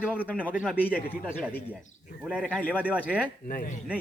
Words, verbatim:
જવાબ તમને મગજમાં બેસી જાય કે છૂટાછેડા થઈ ગયા, ઓલા કાંઈ લેવા દેવા છે નહીં.